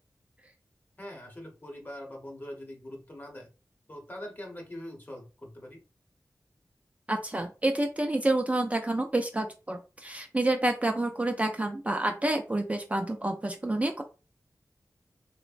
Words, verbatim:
হ্যাঁ, আসলে পরিবার বা বন্ধুরা যদি গুরুত্ব না দেয়, তো তাদেরকে আমরা কিভাবে উৎসাহ করতে পারি? আচ্ছা, এক্ষেত্রে নিজের উদাহরণ দেখানো বেশ কার্যকর। নিজের ব্যাগ ব্যবহার করে দেখান বা আড্ডায় পরিবেশ বান্ধব অভ্যাসগুলো নিয়ে